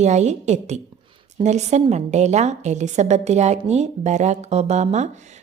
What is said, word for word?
യായി എത്തി. Nelson Mandela, Elizabeth രാജ്ഞി, ബറാക് ഒബാമ